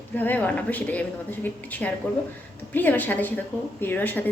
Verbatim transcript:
কীভাবে বানাবো সেটাই আমি তোমাদের সাথে একটু শেয়ার করবো। তো প্লিজ আমার সাথে সাথে থাকো, ভিডিওর সাথে